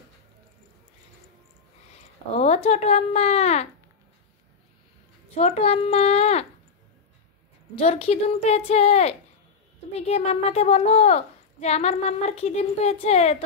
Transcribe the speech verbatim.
ও ছোট আম্মা, ছোট আম্মা, জোর খিদুন পেয়েছে। তুমি গিয়ে মাম্মাকে বলো যে আমার মাম্মার খিদুন পেয়েছে।